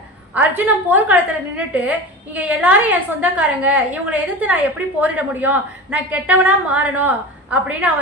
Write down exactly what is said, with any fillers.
அர்ஜுனன் போர்க்களத்தில் நின்றுட்டு இங்கே எல்லாரும் என் சொந்தக்காரங்க, இவங்களை எதிர்த்து நான் எப்படி போரிட முடியும், நான் கெட்டவனாக மாறணும் அப்படின்னு அவன்